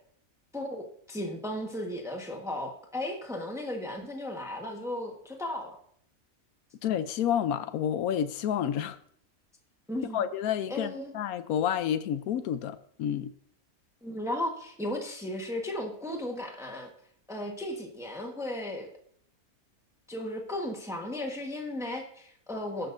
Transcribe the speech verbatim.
不紧绷自己的时候，哎，可能那个缘分就来了，就就到了。对，期望吧，我我也期望着，因为我嗯觉得一个人嗯在国外也挺孤独的。嗯。嗯，然后尤其是这种孤独感，呃，这几年会就是更强烈，是因为呃，我